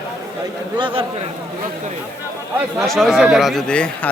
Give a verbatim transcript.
আমরা যদি